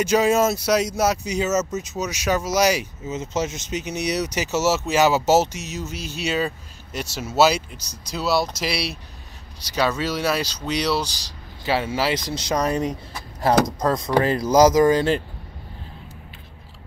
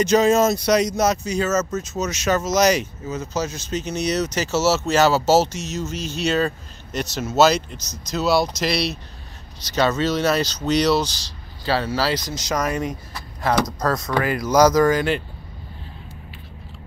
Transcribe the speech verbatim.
Hey, Joe Young, Saeed Naqvi here at Bridgewater Chevrolet. It was a pleasure speaking to you. Take a look. We have a Bolte U V here. It's in white. It's the two L T. It's got really nice wheels. Got it nice and shiny. Have the perforated leather in it.